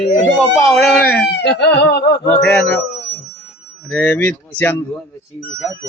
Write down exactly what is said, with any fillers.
ก็มาเป่าแล้วเลยโอเคนะเดี๋ยวมีเสียง